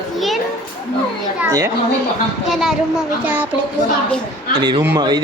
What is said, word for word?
એ એના રૂમમાં વિચાર આપણે પૂરી દે એની રૂમમાં